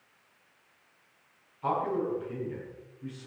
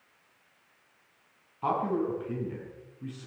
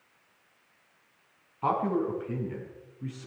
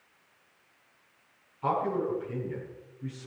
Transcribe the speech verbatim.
Popular opinion